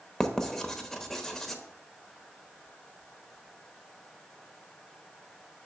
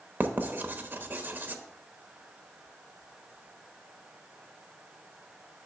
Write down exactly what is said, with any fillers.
(no speech)